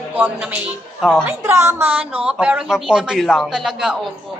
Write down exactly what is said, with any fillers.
com na may, oh. may drama, no? Pero oh, hindi naman lang. Talaga, opo.